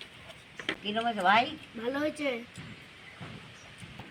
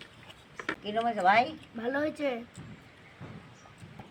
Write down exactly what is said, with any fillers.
কিরকম হয়েছে ভাই? ভালো হয়েছে।